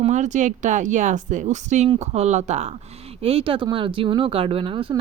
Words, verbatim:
তোমার যে একটা ইয়ে আছে উশৃঙ্খলতা, এইটা তোমার জীবনেও কাটবে না।